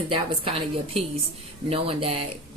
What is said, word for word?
That was kind of your peace, knowing that